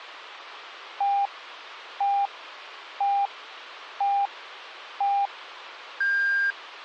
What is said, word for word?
(no speech)